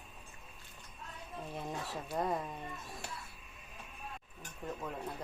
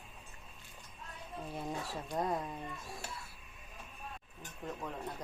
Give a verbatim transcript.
Ayan na siya, guys. Kulo-kulo na, guys.